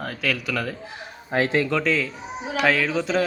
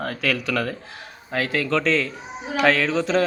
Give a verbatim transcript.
అయితే వెళ్తున్నది. అయితే ఇంకోటి ఎడుగుతున్నది